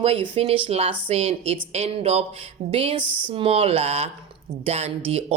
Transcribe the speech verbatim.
when you finish lesson, it end up being smaller than the